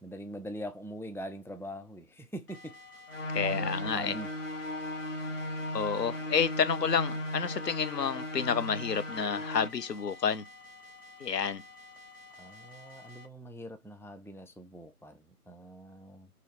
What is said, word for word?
Madaling-madali ako umuwi galing trabaho, eh. Kaya nga, eh. Mm. Oo. Eh, tanong ko lang, ano sa tingin mo ang pinakamahirap na hobby subukan? 'Yan. Ah, ano bang mahirap na hobby na subukan? Ah